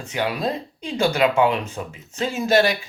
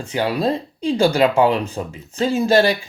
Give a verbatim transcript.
specjalny i dodrapałem sobie cylinderek.